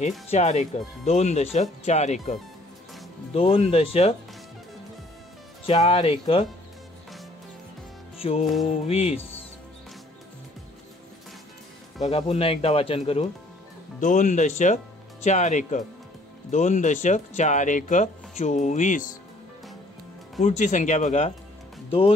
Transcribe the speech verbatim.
हे चार एकक, दोन दशक चार एकक, दोन दशक चार एकक चोवीस। बघा पुन्हा एकदा वाचन करू, दोन दशक चार एकक, दोन दशक चार एकक चोवीस। पुढची संख्या बघा, दोन